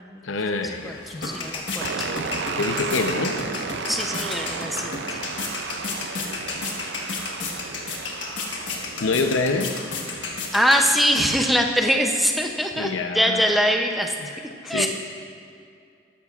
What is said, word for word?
当然这块主持人的会有一个电影牺牲的人的事。¿No hay otra era? Ah, sí, la tres. Ya, ya, ya la vi, las tres. Sí.